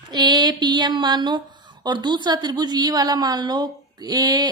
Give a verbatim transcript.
A P M मानो और दूसरा त्रिभुज ये वाला मान लो ए